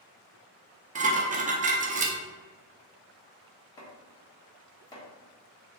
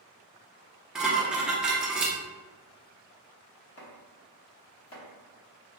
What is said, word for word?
(no speech)